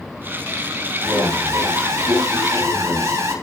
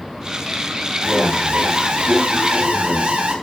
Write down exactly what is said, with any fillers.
(no speech)